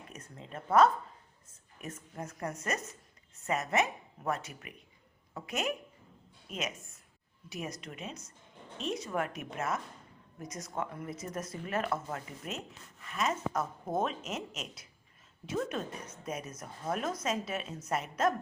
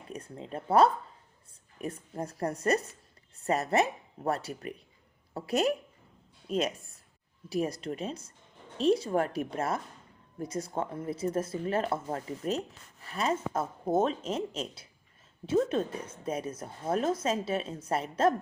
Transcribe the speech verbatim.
is made up of, is consists seven vertebrae. Okay? Yes. Dear students, each vertebra, which is which is the singular of vertebrae, has a hole in it. Due to this, there is a hollow center inside the